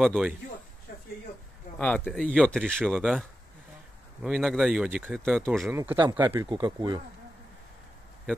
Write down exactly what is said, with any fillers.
водой. Йод. Сейчас я йод. Да. А, йод решила, да? Да. Ну, иногда йодик. Это тоже. Ну, там капельку какую. Да, да, да.